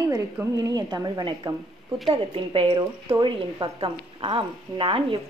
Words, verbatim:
அனைவருக்கும் இனிய தமிழ் வணக்கம். புத்தகத்தின் பெயரோ தோழியின் பக்கம். ஆம், நான் எப்